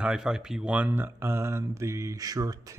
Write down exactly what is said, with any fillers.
Hi-Fi P one and the Shure